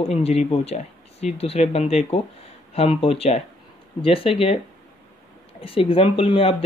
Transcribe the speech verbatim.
Injury पहुंचाए, किसी दूसरे बंदे को हार्म पहुंचाए। जैसे कि इस एग्जांपल में आप